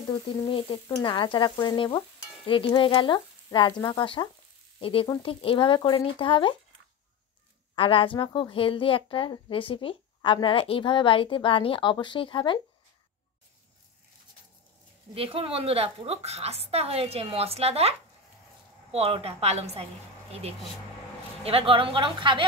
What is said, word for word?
দু তিন মিনিট একটু নাড়াচাড়া করে নেব। রেডি হয়ে গেল রাজমা কষা। এই দেখুন ঠিক এইভাবে করে নিতে হবে। আর রাজমা খুব হেলদি একটা রেসিপি, আপনারা এইভাবে বাড়িতে বানিয়ে অবশ্যই খাবেন। দেখুন বন্ধুরা পুরো খাস্তা হয়েছে মশলাদার পরোটা পালং শাকে। এই দেখুন, এবার গরম গরম খাবে।